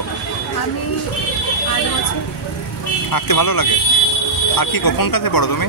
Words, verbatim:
আমি আট বছর। আঁকতে ভালো লাগে? আর কি কোনটাতে পড়ো তুমি?